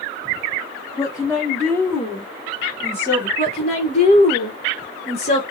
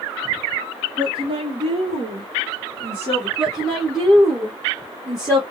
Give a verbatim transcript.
What can I do? And Sylvie, what can I do? And Sylvie,